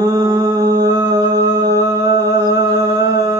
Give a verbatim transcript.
Uh...